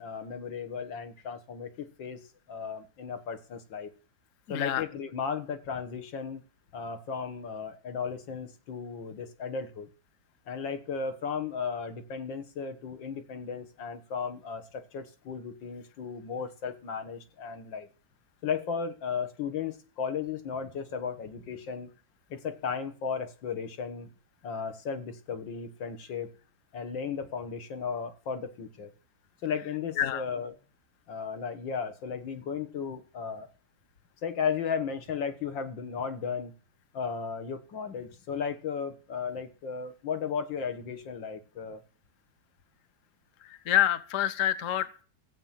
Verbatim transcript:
uh, memorable and transformative phase uh, in a person's life. So, like Yeah. it remarked the transition uh, from uh, adolescence to this adulthood, and like uh, from uh, dependence uh, to independence, and from uh, structured school routines to more self-managed and life. So, like for uh, students, college is not just about education; it's a time for exploration, uh, self-discovery, friendship, and laying the foundation uh, for the future. So, like in this, Yeah. uh, uh, like yeah, so like we going to, uh, it's like as you have mentioned, like you have do not done uh, your college. So, like, uh, uh, like, uh, what about your education? Like, uh, Yeah, first I thought